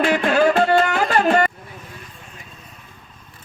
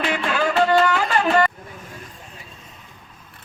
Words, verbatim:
Thank you.